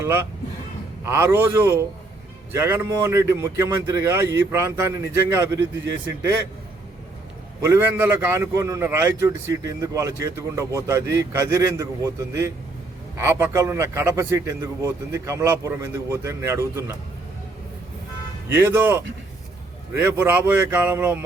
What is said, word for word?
ఆ రోజు జగన్మోహన్ రెడ్డి ముఖ్యమంత్రిగా ఈ ప్రాంతాన్ని నిజంగా అభివృద్ధి చేసింటే పులివెందలకు ఆనుకొని ఉన్న రాయచోటి సీటు ఎందుకు వాళ్ళ చేతికుండా పోతుంది, కదిరి ఎందుకు పోతుంది, ఆ పక్కన ఉన్న కడప సీట్ ఎందుకు పోతుంది, కమలాపురం ఎందుకు పోతుంది నేను అడుగుతున్నా. ఏదో రేపు రాబోయే కాలంలో